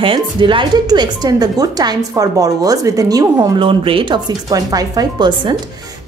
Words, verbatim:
Hence, delighted to extend the good times for borrowers with a new home loan rate of six point five five percent.